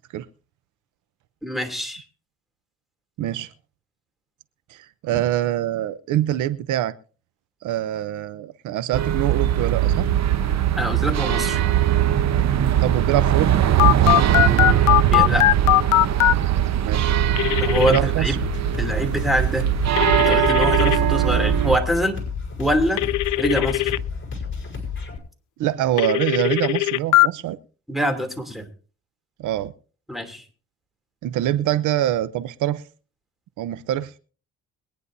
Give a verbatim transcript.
افتكر. ماشي ماشي. آه... انت اللعيب بتاعك آه... انا سألتك ان هو اوروبي ولا لا، صح؟ انا قلت لك هو مصري. طب هو بيلعب في اوروبا؟ يا لا. ماشي. طب هو انت اللعيب اللعيب بتاعك ده انت قلت ان هو احترف فترة صغيرة، يعني هو اعتزل ولا رجع مصر؟ لا هو رجع رجع مصر، بيلعب في مصر عادي. بيلعب دلوقتي في مصر يعني. اه ماشي. انت اللعيب بتاعك ده طب احترف او محترف؟